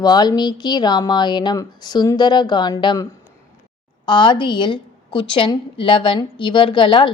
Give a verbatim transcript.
வால்மீகி ராமாயணம் சுந்தரகாண்டம். ஆதியில் குச்சன், லவன் இவர்களால்